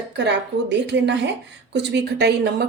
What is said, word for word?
कर आपको देख लेना है, कुछ भी खटाई नमक